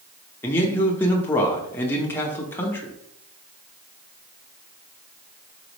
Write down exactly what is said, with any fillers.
And yet you have been abroad and in Catholic country.